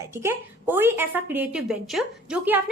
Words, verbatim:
ठीक है, कोई ऐसा क्रिएटिव वेंचर जो कि आपने